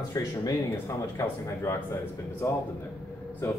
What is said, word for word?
concentration remaining is how much calcium hydroxide has been dissolved in there. So if